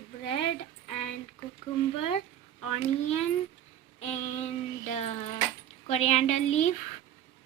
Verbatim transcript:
bread and cucumber, onion and uh, coriander leaf